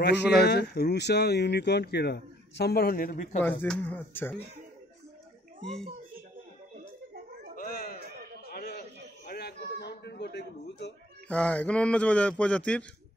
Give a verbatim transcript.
Russia Rusha unicorn কেরা সাম্বার হল এটা বিখ্যাত আছে আচ্ছা ই আরে আরে আগে তো মাউন্টেন গোট এগুলো বুঝছো হ্যাঁ এগুলো অন্য প্রজাতির